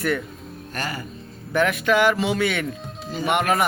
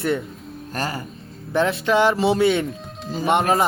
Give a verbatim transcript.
হ্যাঁ ব্যারিস্টার মমিন মাওলানা